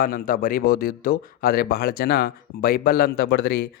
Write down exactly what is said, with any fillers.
ಅಂತ ಬರಿಬಹುದಿತ್ತು, ಆದರೆ ಬಹಳ ಜನ ಬೈಬಲ್ ಅಂತ ಬರೆದ್ರಿ.